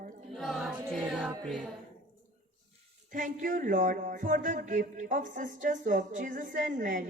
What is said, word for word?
Lord, hear our prayer. Thank you, Lord, for the gift of sisters of Jesus and Mary.